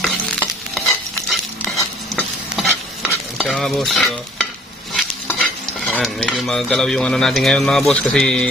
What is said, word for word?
Ito mga boss. So, ayan, medyo magalaw yung ano natin ngayon mga boss kasi